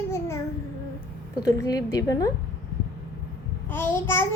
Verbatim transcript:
পুতুল ক্লিপ দিবে না?